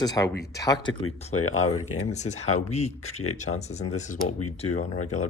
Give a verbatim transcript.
This is how we tactically play our game. This is how we create chances, and this is what we do on a regular